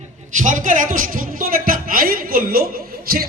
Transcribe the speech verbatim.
সরকার এত সুন্দর একটা আইন করলো, সেই